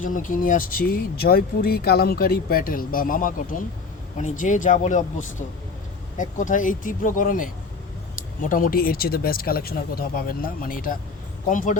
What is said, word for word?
জন্য কি নিয়ে আসছি জয়পুরি কালামকারী প্যাটেল বা মামা কটন, মানে যে যা বলে অভ্যস্ত। এক কথায় এই তীব্র গরমে মোটামুটি এর চেয়ে বেস্ট কালেকশন আর কোথাও পাবেন না। মানে এটা কমফোর্টেবল